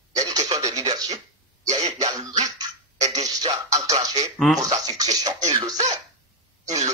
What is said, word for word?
Il y a une question de leadership. Il y a, il y a lutte est déjà enclenchée mmh. pour sa succession. Il le sait. Il le